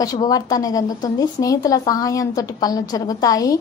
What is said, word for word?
శుభవార్త అనేది అందుతుంది. స్నేహితుల సహాయంతో పనులు జరుగుతాయి.